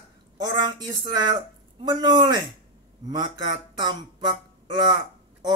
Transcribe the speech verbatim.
orang Israel menoleh, maka tampaklah